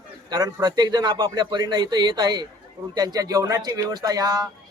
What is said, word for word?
कारण प्रत्येक जण आपापल्या परीने इथं येत आहे, परंतु त्यांच्या जेवणाची व्यवस्था या